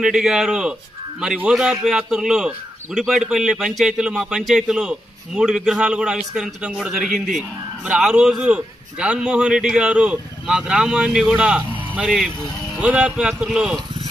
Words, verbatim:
రెడ్డి గారు మరి ఓదార్పు యాత్రలో గుడిపాటిపల్లి పంచాయతీలు మా పంచాయతీలో మూడు విగ్రహాలు కూడా ఆవిష్కరించడం కూడా జరిగింది. మరి ఆ రోజు జగన్మోహన్ రెడ్డి గారు మా గ్రామాన్ని కూడా మరి ఓదార్పు యాత్రలో